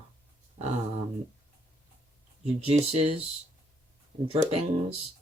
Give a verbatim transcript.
um, your juices and drippings